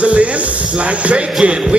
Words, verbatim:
The land like bacon.